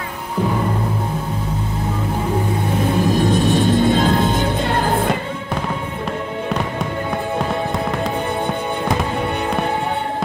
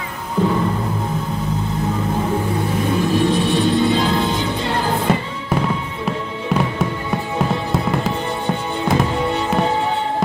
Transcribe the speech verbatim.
(no speech)